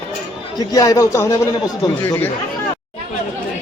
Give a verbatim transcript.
କିଏ କିଏ ଆଇବାକୁ ଚାହୁଁନା ବୋଲି ପ୍ରସ୍ତୁତ